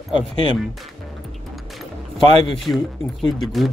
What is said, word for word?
of him. Five if you include the group